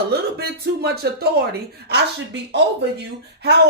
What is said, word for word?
a little bit too much authority. I should be over you. How